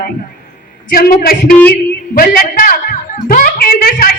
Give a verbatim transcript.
जम्मू कश्मीर व लद्दाख दो केंद्र शासित